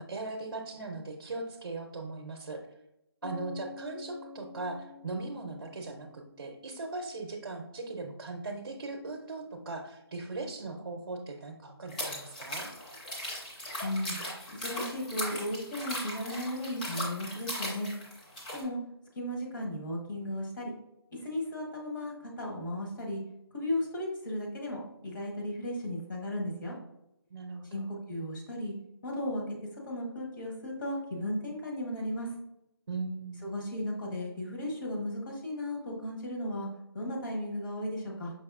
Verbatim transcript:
和らぎがちなので気をつけようと思います。あの、じゃあ間食とか飲み物だけじゃなくって、忙しい時間、時期でも簡単にできる運動とかリフレッシュの方法って何か他にありますか？うん、忙しいとどうしても気が乗らないように感じがちですよね。でも、隙間時間にウォーキングをしたり、椅子に座ったまま肩を回したり、首をストレッチするだけでも意外とリフレッシュにつながるんですよ。なるほ深呼ど。吸をしたり、窓を開けて外の空気を吸うと気分転換にもなります。うん。忙しい中でリフレッシュが難しいなぁと感じるのはどんなタイミングが多いでしょうか？